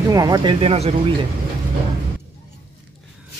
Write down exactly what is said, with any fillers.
धुआं में तेल देना ज़रूरी है।